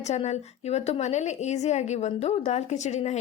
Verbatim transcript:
channel ಇವತ್ತು ಮನೇಲಿ ಈಸಿಯಾಗಿ ಒಂದು ದಾಲ್ ಕಿಚಡಿನ